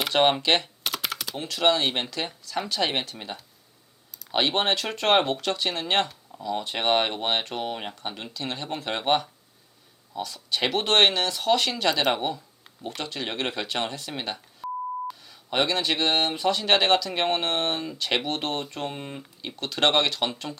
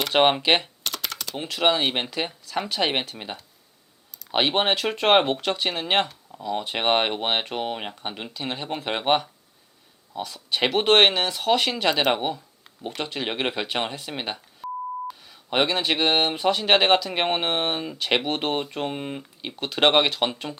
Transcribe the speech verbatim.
구독자와 함께 동출하는 이벤트 삼 차 이벤트입니다. 어, 이번에 출조할 목적지는요, 어, 제가 이번에 좀 약간 눈팅을 해본 결과 어, 서, 제부도에 있는 서신자대라고 목적지를 여기로 결정을 했습니다. 어, 여기는 지금 서신자대 같은 경우는 제부도 좀 입구 들어가기 전 좀